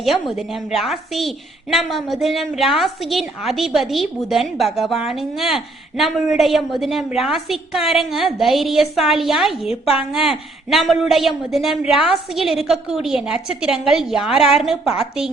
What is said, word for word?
மிதுனம் ராசி. நம்ம மிதுனம் ராசியின் அதிபதி புதன் பகவானுங்க. நம்மளுடைய மிதுனம் ராசிக்காரங்க தைரியசாலியா இருப்பாங்க. நம்மளுடைய மிதுனம் ராசியில் இருக்கக்கூடிய நட்சத்திரங்கள் யாராருன்னு பார்த்தீங்க